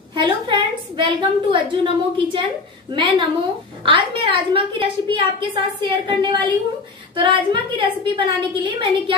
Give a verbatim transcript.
Hello friends, welcome to Ajju NaMo kitchen. मैं नमो। आज मैं राजमा की रेसिपी आपके साथ शेयर करने वाली हूँ। तो राजमा की रेसिपी बनाने के लिए मैंने क्या